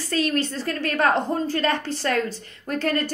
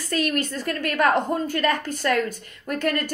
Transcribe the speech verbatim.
series. There's going to be about one hundred episodes. We're going to do